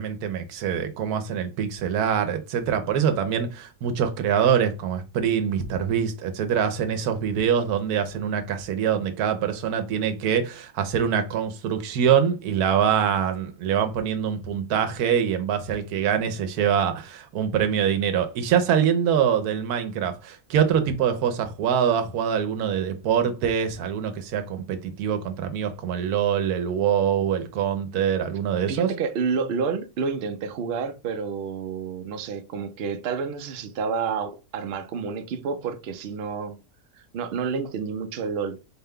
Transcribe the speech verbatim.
realmente me excede, cómo hacen el pixel art, etcétera. Por eso también muchos creadores como Sprint, MrBeast, etcétera, hacen esos videos donde hacen una cacería donde cada persona tiene que hacer una construcción y la van, le van poniendo un puntaje y en base al que gane se lleva un premio de dinero. Y ya saliendo del Minecraft, ¿qué otro tipo de juegos has jugado? ¿Has jugado alguno de deportes? ¿Alguno que sea competitivo contra amigos como el LOL, el WoW, el Counter? ¿Alguno de Fíjate esos? que lo- LOL lo intenté jugar, pero no sé, como que tal vez necesitaba armar como un equipo porque si no, no, no le entendí mucho al LOL.